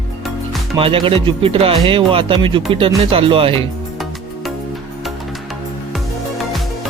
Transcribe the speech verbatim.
माझ्याकडे ज्युपिटर आहे व आता मी ज्युपिटरने चाललो आहे।